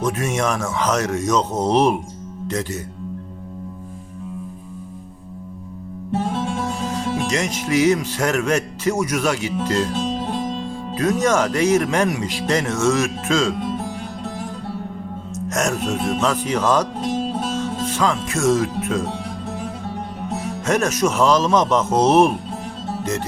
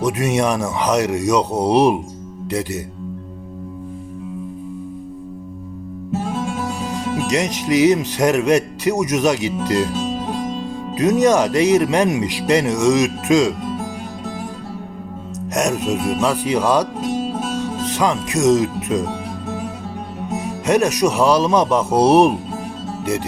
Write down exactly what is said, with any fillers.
Bu dünyanın hayrı yok oğul dedi. Gençliğim servetti ucuza gitti. Dünya değirmenmiş beni öğüttü. Her sözü nasihat sanki öğüttü. Hele şu halıma bak oğul dedi.